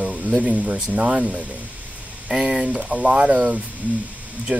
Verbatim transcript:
living versus non-living, and a lot of just